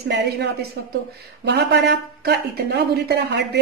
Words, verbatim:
marriage में आप इस वक्त, तो वहां पर आपका इतना बुरी तरह हार्ट ब्रेक